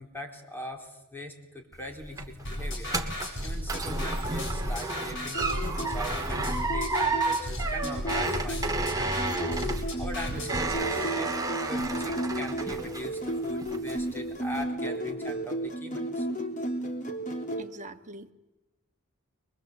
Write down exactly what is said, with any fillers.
Impacts of waste could gradually shift behavior. Even simple methods like electrical recycling take and cultures can normalize mindful consumption. Over time, researchers suggest food purchasing can help reduce the food wasted at gatherings and public events. Exactly.